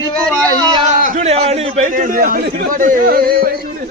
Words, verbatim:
ਜੁੜਿਆ ਨਹੀਂ ਬਈ ਜੁੜਿਆ ਨਹੀਂ